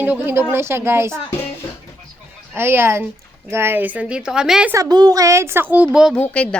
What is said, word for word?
Hinog-hinog na siya, guys. Ayan, guys. Nandito kami sa bukid, sa kubo. Bukid, ah.